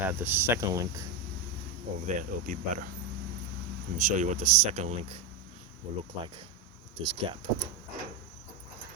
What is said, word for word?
Add the second link over there, it'll be better. Let me show you what the second link will look like with this gap.